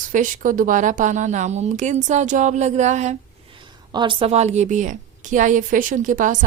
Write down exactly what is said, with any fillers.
Fish को दोबारा पाना नामुमकिन सा जॉब लग रहा है। और सवाल ये भी है, क्या ये फिश उनके पास